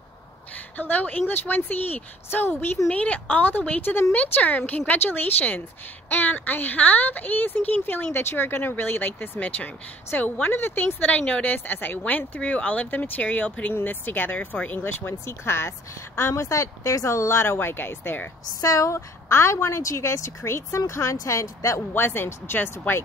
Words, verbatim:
Hello, English one C. So we've made it all the way to the midterm. Congratulations. And I have a sinking feeling that you are going to really like this midterm. So one of the things that I noticed as I went through all of the material putting this together for English one C class um, was that there's a lot of white guys there. So I wanted you guys to create some content that wasn't just white